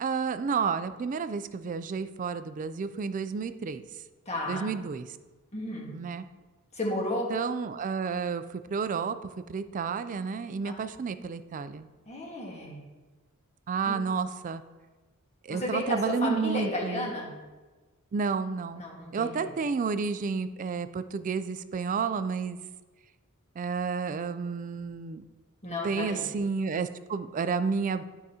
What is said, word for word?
Ah, não, olha, a primeira vez que eu viajei fora do Brasil foi em dois mil e três, dois mil e Tá. dois, Uhum. né. Você morou? Então, hã, eu fui pra Europa, fui pra Itália, né, e me Tá. apaixonei pela Itália. É? Ah, E nossa, eu Você estava tem a sua trabalhando família é muito italiana? Não, não. Não, não Eu até tem. tenho origem, eh, portuguesa e espanhola, mas, eh, hum, Não bem italiana. assim, é tipo, era a minha